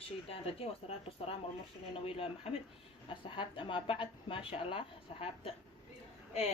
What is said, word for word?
الشيطان الرجيم والصلاة والسلام على المرسلين نبينا محمد. أصحابتا أما بعد ما شاء الله أصحابتا